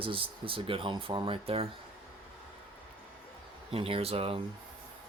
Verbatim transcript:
This is, this is a good home for him right there. And here's um,